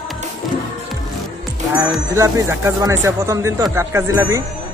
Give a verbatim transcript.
আর জিলাপি ঝাক্কাস বানাইছে প্রথম দিন তো টাটকা জিলাপি